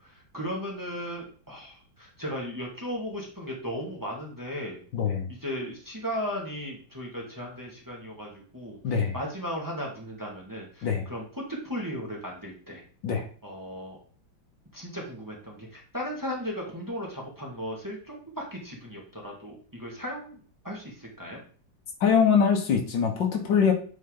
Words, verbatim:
그러면은 아, 제가 여쭤보고 싶은 게 너무 많은데 네. 이제 시간이 저희가 제한된 시간이어가지고 네. 마지막으로 하나 묻는다면은 네. 그럼 포트폴리오를 만들 때 네. 어, 진짜 궁금했던 게 다른 사람들과 공동으로 작업한 것을 조금밖에 지분이 없더라도 이걸 사용할 수 있을까요? 사용은 할 수 있지만 포트폴리오